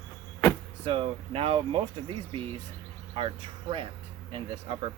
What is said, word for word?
So now most of these bees are trapped in this upper